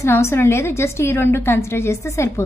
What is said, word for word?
అవసరం లేదు, జస్ట్ ఈ రెండు కన్సిడర్ చేస్తే సరిపోతుంది.